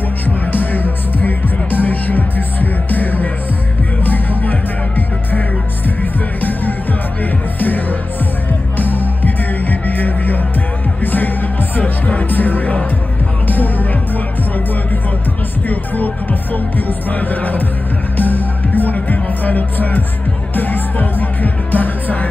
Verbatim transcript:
Watch my parents pay to the pleasure of this year parents. I think I might now meet the parents. To be fair, you do without their interference. You didn't hit the area. This ain't in my search criteria. I'm calling out work for a word with her. I still broke and my phone bill's mad at her. You wanna be my Valentine's? Then we start weekend at Valentine's.